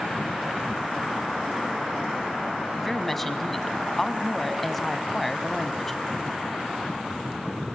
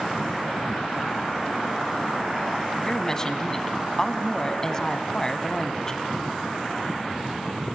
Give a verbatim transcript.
Very much indeed. All the more as I acquire the language.